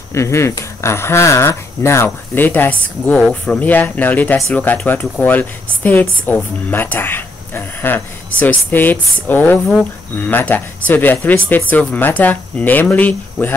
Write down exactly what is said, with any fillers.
Mm-hmm. Aha. Now let us go from here. Now let us look at what we call states of matter. Uh-huh. So states of matter. So there are three states of matter, namely we have